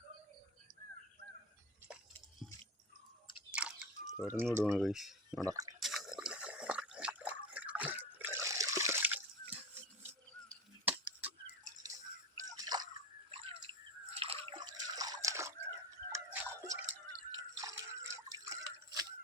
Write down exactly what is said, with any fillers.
തുറന്നു വിടുവാണ് ഗൈസ്. നട